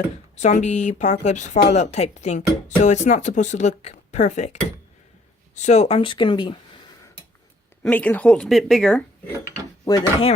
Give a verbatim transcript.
zombie apocalypse Fallout type thing. So it's not supposed to look perfect. So I'm just going to be making the holes a bit bigger with a hammer.